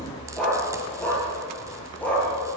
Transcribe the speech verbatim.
(no speech)